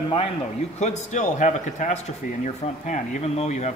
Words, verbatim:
in mind though, you could still have a catastrophe in your front pan, even though you have